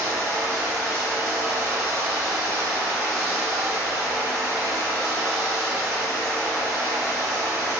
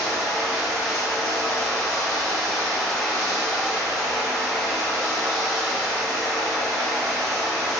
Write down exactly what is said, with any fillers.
(no speech)